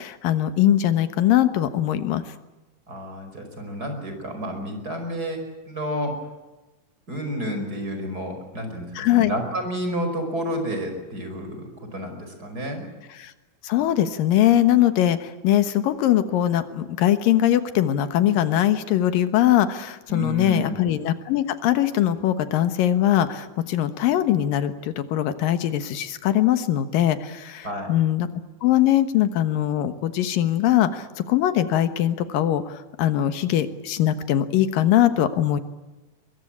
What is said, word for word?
あの、いいんじゃないかなとは思います。ああ、じゃあ、その、なんていうか、ま、見た目の云々っていうよりも、なんていうんですか、そのはい。中身のところでっていうことなんですかね？そうですね。なので、ね、すごくのこうな外見が良くても中身がない人よりは、うーそのね、やっぱん。り中身がある人の方が男性はもちろん頼りになるっていうところが大事ですし、好かれますので、はい。うん、だからここはね、なんかあの、ご自身がそこまで外見とかをあの、卑下しなくてもいいかなとは思い